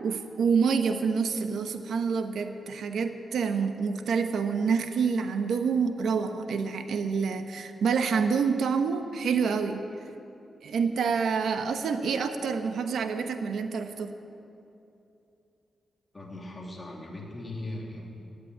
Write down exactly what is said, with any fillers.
وف- ومية في النص، اللي هو سبحان الله بجد حاجات مختلفة. والنخل عندهم روعة، الع- البلح عندهم طعمه حلو قوي. انت اصلا ايه اكتر محافظة عجبتك من اللي انت رحته؟ أكتر محافظة عجبتني